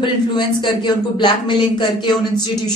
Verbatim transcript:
influence करके, उनको blackmailing करके उन इंस्टीट्यूशन